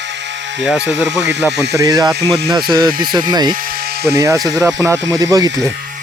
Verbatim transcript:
हे असं जर बघितलं आपण तर हे आतमधनं असं दिसत नाही, पण हे असं जर आपण आतमध्ये बघितलं